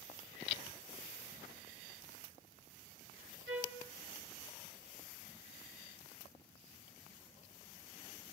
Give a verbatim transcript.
(no speech)